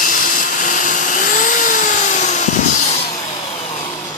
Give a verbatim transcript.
(no speech)